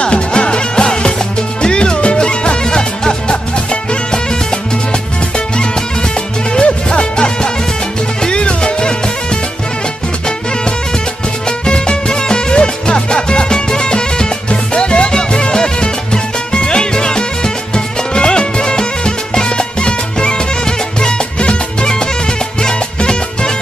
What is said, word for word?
(no speech)